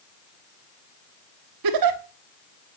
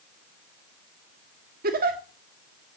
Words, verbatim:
(no speech)